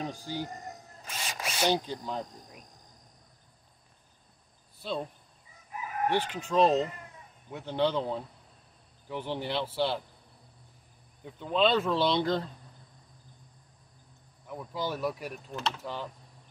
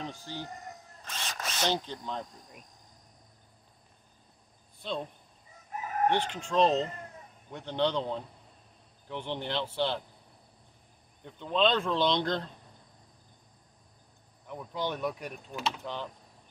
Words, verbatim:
Tennessee. I think it might be. So, this control with another one goes on the outside. If the wires were longer, I would probably locate it toward the top.